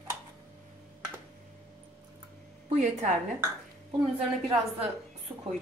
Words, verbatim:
Bu yeterli. Bunun üzerine biraz da su koyacağım.